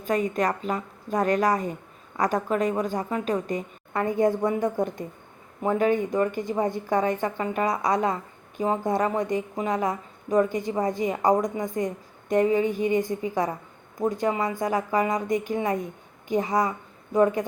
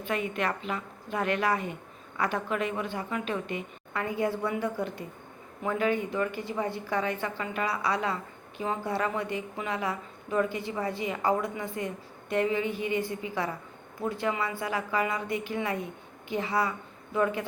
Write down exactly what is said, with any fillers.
चा इथे आपला झालेला आहे. आता कढईवर झाकण ठेवते आणि गॅस बंद करते. मंडळी, दोडक्याची भाजी करायचा कंटाळा आला किंवा घरामध्ये कुणाला दोडक्याची भाजी आवडत नसेल त्यावेळी ही रेसिपी करा. पुढच्या माणसाला कळणार देखील नाही की हा दोडक्याचा